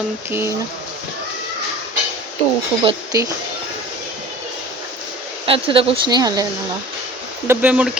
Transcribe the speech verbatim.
ਨਮਕੀਨ, ਧੂਫ ਬੱਤੀ। ਇੱਥੇ ਤਾਂ ਕੁਛ ਨਹੀਂ ਹਾਲੇ ਇਹਨਾਂ ਦਾ। ਡੱਬੇ ਮੁੜ ਕੇ